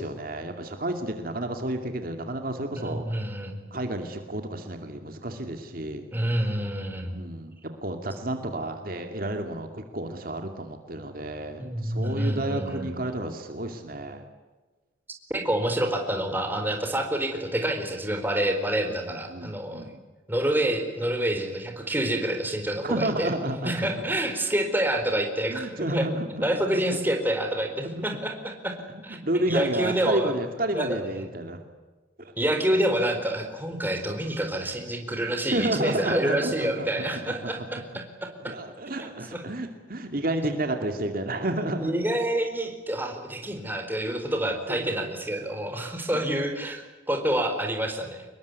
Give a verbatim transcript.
よね。やっぱ社会人ってなかなかそういう経験で、なかなかそれこうんうんそ海外に出向とかしない限り難しいですし、うんうんうん、やっぱこう雑談とかで得られるもの結構私はあると思ってるので、うんうんうんそういう大学に行かれたらすごいですね。結構面白かったのが、あの、やっぱサークル行くとでかいんですよ。自分バレー、バレー部だかうら。あの、んノルウェー、ノルウェー人のひゃくきゅうじゅうくらいの身長の子がいて、スケートやんとか言って、外国人スケートやんとか言って、ルール違反野球が2人まで、でも、ふたりまでね、みたいな。野球でもなんか、今回ドミニカから新人来るらしい、いちねん生入るらしいよ、みたいな。意外にできなかったりしてみたいな。意外にって、あ、できんな、ということが大抵なんですけれども、そういうことはありましたね。